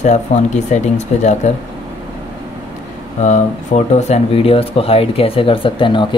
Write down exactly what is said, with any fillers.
आप फ़ोन की सेटिंग्स पे जाकर फ़ोटोज़ एंड वीडियोज़ को हाइड कैसे कर सकते हैं नोकिया